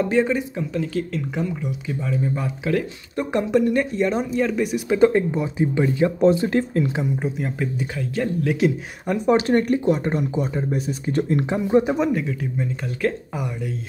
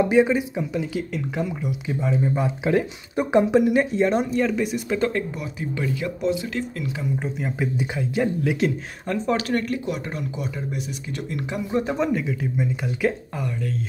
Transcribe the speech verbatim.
अभी अगर इस कंपनी की इनकम ग्रोथ के बारे में बात करें तो कंपनी ने ईयर ऑन ईयर बेसिस पे तो एक बहुत ही बढ़िया पॉजिटिव इनकम ग्रोथ यहाँ पे दिखाई है, लेकिन unfortunately quarter on quarter basis की जो इनकम ग्रोथ है वो नेगेटिव में निकल के आ रही है।